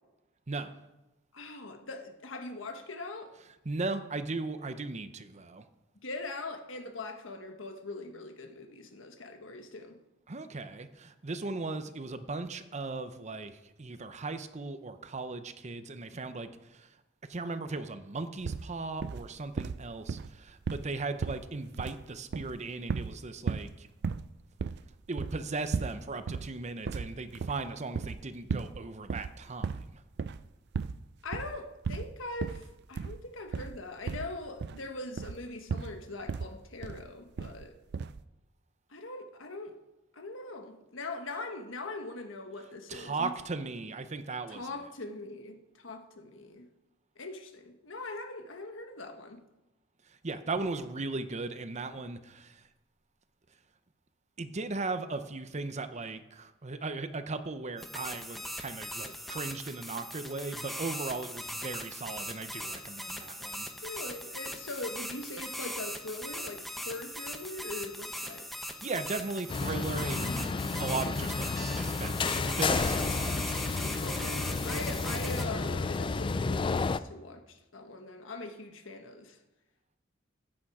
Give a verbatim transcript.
No. Oh, the have you watched Get Out? No, I do I do need to, though. Get Out and The Black Phone are both really, really good movies in those categories, too. Okay. This one was, it was a bunch of like either high school or college kids, and they found like, I can't remember if it was a monkey's paw or something else, but they had to like invite the spirit in, and it was this like, it would possess them for up to two minutes, and they'd be fine as long as they didn't go over that time. I don't think I've, I don't think I've heard that. I know there was a movie similar to that called Tarot, but I don't, I don't, I don't know. Now, now I'm, now I want to know what this is. Talk to Me. I think that was it. Talk to Me. Talk to Me. Interesting. No, I haven't, I haven't heard of that one. Yeah, that one was really good, and that one, it did have a few things that, like, a, a couple where I was kind of, like, cringed in an awkward way, but overall it was very solid, and I do recommend that one. Really? So, would you say it's like a thriller, like horror thriller, or what's that? Yeah, definitely thriller, and a lot of just, like, suspense. I, I, uh, to watch that one, then. I'm a huge fan of